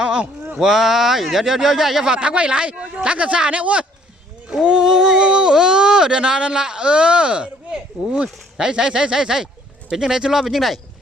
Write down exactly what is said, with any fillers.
เอาเอาว้ายเดี๋ยวเดี๋ยวเดี๋ยวอย่าอย่าฝากตักไว้ไหลตักกระซ่าเนี่ยโอ้ยโอ้เออเดี๋ยวนั่นละเอออุ้ยใส่ใส่ใส่ใส่ใส่เป็นยังไงสุดรอเป็นยังไง